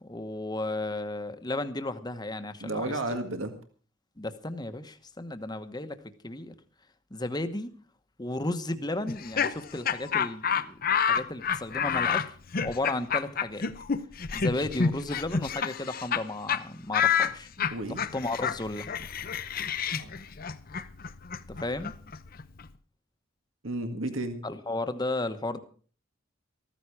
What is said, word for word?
ولبن دي لوحدها يعني عشان ده لو عايز وجع ت... قلب ده. ده استنى يا باشا، استنى، ده انا جاي لك في الكبير. زبادي ورز بلبن، يعني شفت الحاجات ال- الحاجات اللي بتستخدمها مع الاكل، عباره عن ثلاث حاجات: زبادي ورز بلبن وحاجه كده حمرا مع ما اعرفهاش، وايه؟ تحطهم على الرز واللحم. انت فاهم؟ امم وايه تاني؟ الحوار ده الحوار